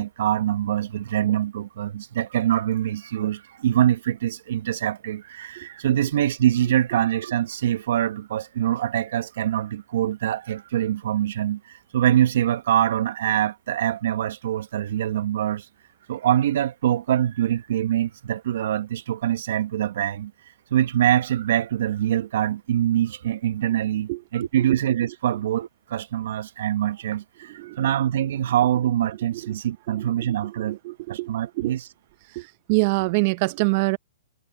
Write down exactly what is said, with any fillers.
card numbers with random tokens that cannot be misused even if it is intercepted. So this makes digital transactions safer because you know attackers cannot decode the actual information. So when you save a card on an app, the app never stores the real numbers. So only the token during payments that uh, this token is sent to the bank. So which maps it back to the real card in each internally. It reduces risk for both customers and merchants. So now I'm thinking, how do merchants receive confirmation after a customer pays? Yeah, when a customer